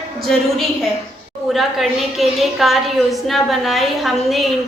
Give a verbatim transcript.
जरूरी है। पूरा करने के लिए कार्य योजना बनाई हमने।